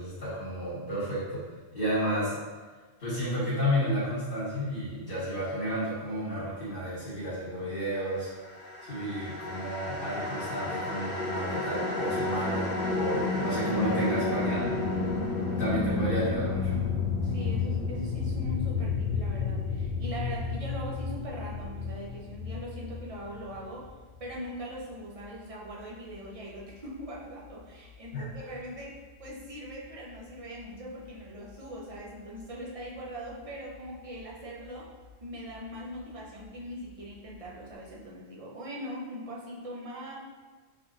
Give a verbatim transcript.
está como perfecto. Y además, pues siento que también es la constancia y ya se va generando como una rutina de seguir haciendo videos, subir como algo constante, como una meta por semana o por, no sé cómo lo tengas planeado, también te podría ayudar mucho. Sí, eso, es- eso sí es un súper tip, la verdad. Y la verdad que yo lo hago así súper random, o sea, de que si un día lo siento que lo hago, lo hago, pero nunca lo subo, ¿sabes? O sea, guardo el video y ahí lo tengo guardado. Entonces realmente pues sirve, pero no sirve de mucho porque no lo subo, ¿sabes? Entonces solo está ahí guardado, pero como que el hacerlo me da más motivación que ni siquiera intentarlo, ¿sabes? Entonces digo, bueno, un pasito más.